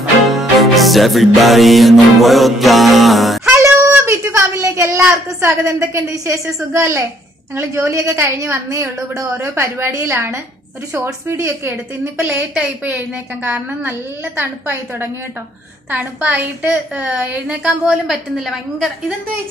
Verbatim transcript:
Is everybody in the world blind? Hello, Beauty Family. എല്ലാവർക്കും സ്വാഗതം. എന്തൊക്കെയുണ്ട് വിശേഷം? സുഖമല്ലേ? ഞങ്ങൾ ജോലിയൊക്കെ കഴിഞ്ഞ് വന്നേ ഉള്ളൂ. ഇവിടെ ഓരോ പരിപാടിയിലാണ്. ഒരു ഷോർട്സ് വീഡിയോ ഒക്കെ എടുത്ത് ഇന്നിപ്പോ ലേറ്റ് ആയിപ്പോ എഴുന്നേക്കാം. കാരണം നല്ല തണുപ്പായി തുടങ്ങി കേട്ടോ. തണുപ്പായിട്ട് എഴുന്നേക്കാൻ പോലും പറ്റുന്നില്ല. ഭയങ്കര ഇതെന്താ